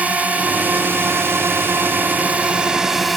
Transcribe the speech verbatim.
(no speech)